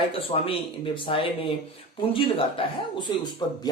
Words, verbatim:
स्वामी व्यवसाय में पूंजी लगाता है उसे उस पर